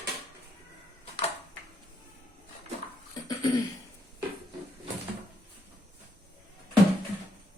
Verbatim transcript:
(no speech)